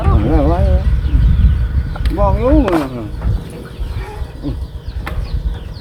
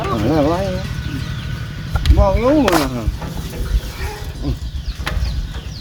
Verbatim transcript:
อะไรบอกรู้